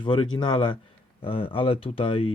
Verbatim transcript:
w oryginale, ale tutaj